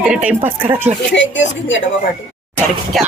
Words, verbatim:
तरी टाइमपास करायला एक दिवस घेऊन घ्या डबा पाठी